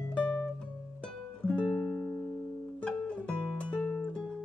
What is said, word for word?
(no speech)